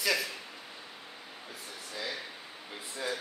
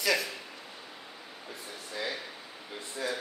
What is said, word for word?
Sit. Questo è sei, questo è